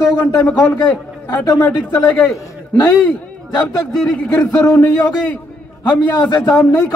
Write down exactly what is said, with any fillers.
दो घंटे में खोल के ऑटोमेटिक चले गए। नहीं, जब तक जीरी की किस्त शुरू नहीं होगी हम यहाँ से जाम नहीं